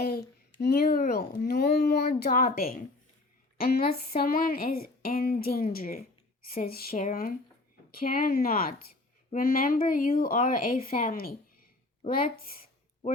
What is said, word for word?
a new rule. No more daubing unless someone is in danger, says Sharon. Karen nods. Remember, you are a family. Let's